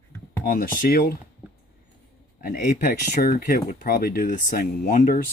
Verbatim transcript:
on the shield. An Apex trigger kit would probably do this thing wonders.